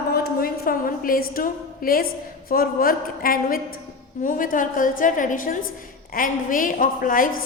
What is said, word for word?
about moving from one place to place for work and with move with our culture, traditions and way of lives